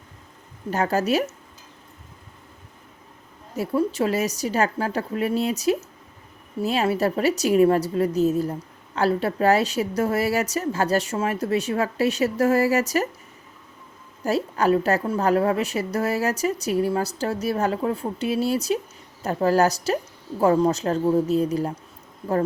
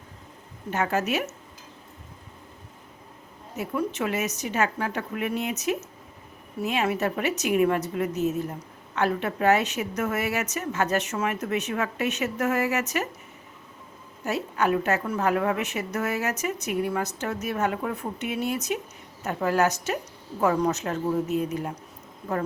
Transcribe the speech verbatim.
ঢাকা দিয়ে দেখুন চলে এসেছি, ঢাকনাটা খুলে নিয়েছি, নিয়ে আমি তারপরে চিংড়ি মাছগুলো দিয়ে দিলাম। আলুটা প্রায় সেদ্ধ হয়ে গেছে, ভাজার সময় তো বেশিরভাগটাই সেদ্ধ হয়ে গেছে, তাই আলুটা এখন ভালোভাবে সেদ্ধ হয়ে গেছে। চিংড়ি মাছটাও দিয়ে ভালো করে ফুটিয়ে নিয়েছি, তারপরে লাস্টে গরম মশলার গুঁড়ো দিয়ে দিলাম। গরম